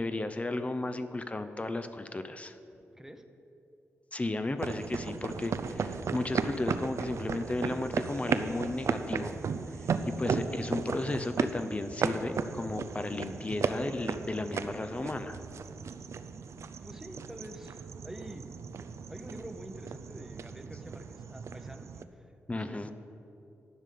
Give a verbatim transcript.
Debería ser algo más inculcado en todas las culturas. ¿Crees? Sí, a mí me parece que sí, porque muchas culturas como que simplemente ven la muerte como algo muy negativo. Y pues es un proceso que también sirve como para limpieza del, de la misma raza humana. Pues sí, tal vez. Hay, hay un libro muy interesante de Gabriel García Márquez, ah, Paisano. Uh-huh.